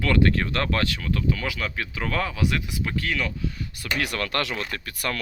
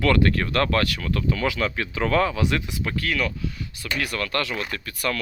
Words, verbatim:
бортиків, да, бачимо. Тобто можна під дрова возити спокійно, собі завантажувати під саму